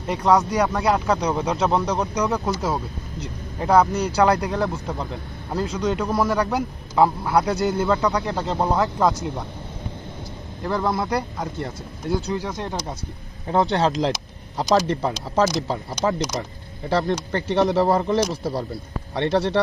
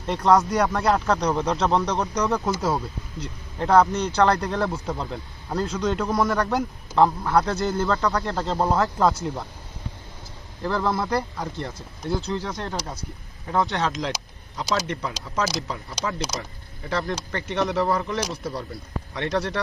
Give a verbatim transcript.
এই ক্লাচ দিয়ে আপনাকে আটকাতে হবে, দরজা বন্ধ করতে হবে, খুলতে হবে। জি, এটা আপনি চালাইতে গেলে বুঝতে পারবেন। আমি শুধু এটুকু মনে রাখবেন, বাম হাতে যে লিভারটা থাকে এটাকে বলা হয় ক্লাচ লিভার। এবার বাম হাতে আর কি আছে, এই যে সুইচ আছে, এটার কাজ কি? এটা হচ্ছে হেডলাইট, আপার ডিপার আপার ডিপার আপার ডিপার। এটা আপনি প্র্যাকটিক্যালে ব্যবহার করলে বুঝতে পারবেন। আর এটা যেটা